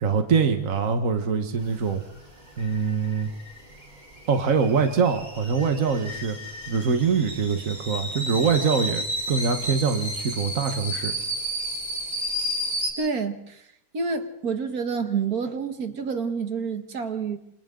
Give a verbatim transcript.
然后电影啊，或者说一些那种，嗯，哦，还有外教，好像外教也是，比如说英语这个学科啊，就比如外教也更加偏向于去这种大城市。对，因为我就觉得很多东西，这个东西就是教育。